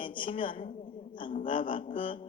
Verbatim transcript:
Çimen anga bak